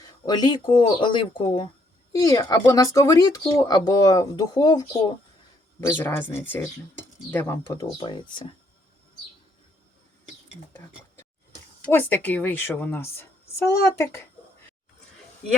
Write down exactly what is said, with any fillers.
олійку оливкову. І або на сковорідку, або в духовку. Без різниці, де вам подобається. Так от. Ось такий вийшов у нас салатик.